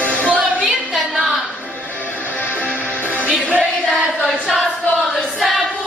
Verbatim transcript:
Повірте нам, і прийде той час, коли все буде.